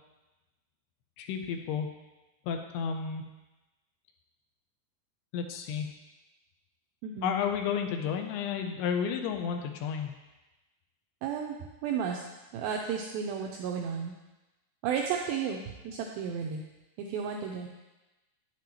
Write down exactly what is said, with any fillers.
three people, but um, let's see. Are, Mhm. are we going to join? I, I I really don't want to join. Um, we must. Uh, at least we know what's going on. Or it's up to you. It's up to you, really. If you want to join.